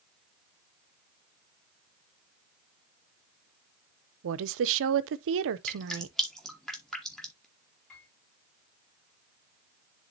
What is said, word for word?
What is the show at the theater tonight?